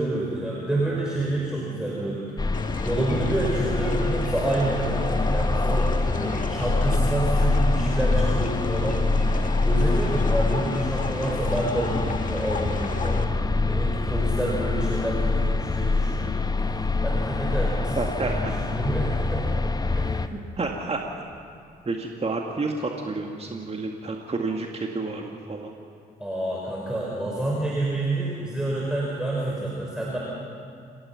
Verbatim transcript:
Ya bir de böyle şeyleri çok güzel böyle. Dolabını böyle çok da aynı. Şapkasından bir şeyler çıkıyor. Özellikle bir arkadaşım varsa ben de oldum. Polisler böyle şeyler Peki Garfield hatırlıyor musun? Böyle bir tane turuncu kedi vardı falan. Aa kanka lazanya yemeğini bize öğreten Garfield zaten. Sen de